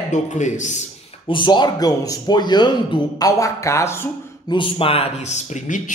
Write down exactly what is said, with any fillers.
Empédocles, os órgãos boiando ao acaso nos mares primitivos.